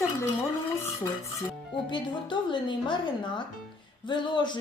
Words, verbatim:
в лимонному соці. У підготовлений маринад виложуємо